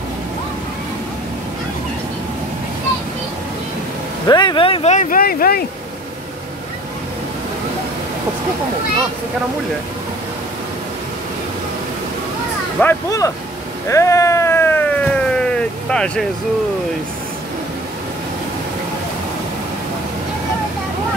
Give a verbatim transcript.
Vem, vem, vem, vem, vem! Desculpa, amor. Ah, você que era mulher. Vai, pula! Eita, Jesus!